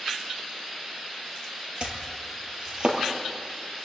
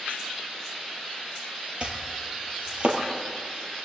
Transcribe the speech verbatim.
(no speech)